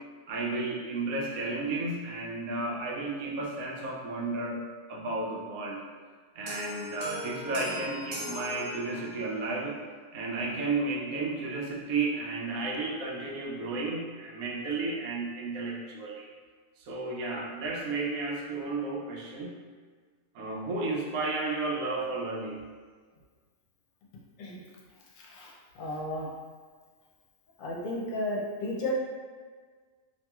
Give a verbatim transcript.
I will embrace challenges, and uh, I will keep a sense of wonder about the world. And uh, this way, I can keep my curiosity alive, and I can maintain curiosity, and I will continue growing mentally and intellectually. So, yeah, that's made me ask you one more question. Uh, who inspired your love for learning? Uh, I think uh, teachers